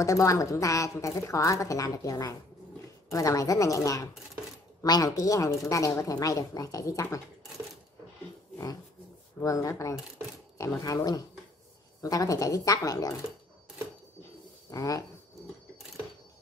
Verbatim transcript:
Motor bon của chúng ta chúng ta rất khó có thể làm được điều này, nhưng mà dòng này rất là nhẹ nhàng. May hàng kỹ hàng gì chúng ta đều có thể may được. Đây, chạy di chắc này. Đấy, vuông đó, đây chạy một hai mũi này, chúng ta có thể chạy di chắc này cũng được này. Đấy,